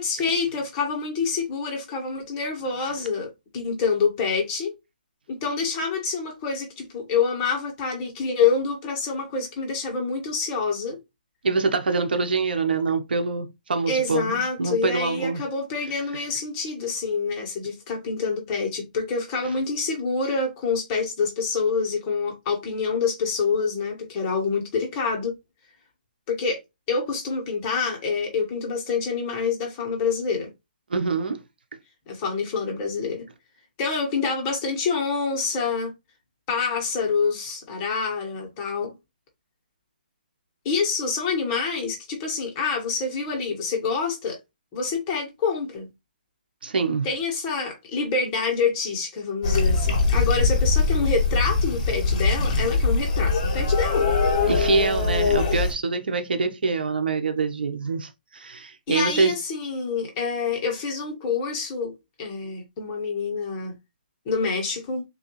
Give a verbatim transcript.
Feita, eu ficava muito insegura, eu ficava muito nervosa pintando o pet. Então deixava de ser uma coisa que, tipo, eu amava estar ali criando pra ser uma coisa que me deixava muito ansiosa. E você tá fazendo pelo dinheiro, né, não pelo famoso pô Exato, não e pelo aí amor. acabou perdendo meio sentido, assim, né, essa de ficar pintando pet, porque eu ficava muito insegura com os pets das pessoas e com a opinião das pessoas, né, porque era algo muito delicado. Porque eu costumo pintar, eh, eu pinto bastante animais da fauna brasileira. Uhum. A fauna e flora brasileira. Então eu pintava bastante onça, pássaros, arara, tal. Isso são animais que, tipo assim, ah, você viu ali, você gosta, você pega e compra. Sim. Tem essa liberdade artística, vamos dizer assim. Agora, se a pessoa quer um retrato do pet dela, ela quer um retrato do pet dela. E fiel, né, o pior de tudo é que vai querer fiel, na maioria das vezes. E E aí aí, você assim, eh, eu fiz um curso, eh, com uma menina no México,